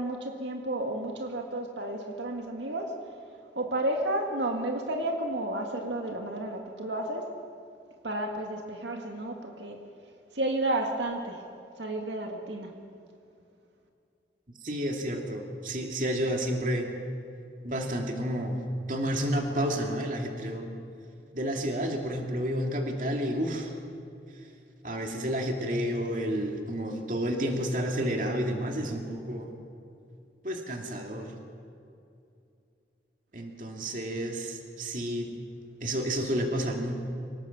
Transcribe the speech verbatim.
mucho tiempo o muchos ratos para disfrutar a mis amigos o pareja, no, me gustaría como hacerlo de la manera en la que tú lo haces para pues despejarse, ¿no? Porque sí ayuda bastante salir de la rutina. Sí, es cierto. Sí, sí ayuda siempre bastante como tomarse una pausa, ¿no? El ajetreo de la ciudad. Yo, por ejemplo, vivo en capital y uff, a veces el ajetreo, el como todo el tiempo estar acelerado y demás es un poco, pues, cansador. Entonces, sí, eso, eso suele pasar, ¿no?